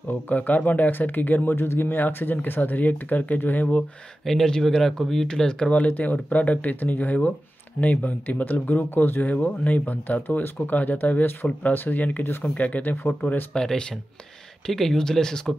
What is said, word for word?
Carbon dioxide की गैर मौजूदगी में ऑक्सीजन के साथ रिएक्ट करके जो है वो एनर्जी वगैरह को भी यूटिलाइज करवा लेते हैं और प्रोडक्ट इतनी जो है वो नहीं बनती, मतलब ग्लूकोज जो है वो नहीं बनता। तो इसको कहा जाता है वेस्टफुल प्रोसेस, यानी कि जिसको हम क्या कहते हैं फोटो रेस्पायरेशन। ठीक है, यूजलेस इसको